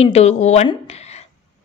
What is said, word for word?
into one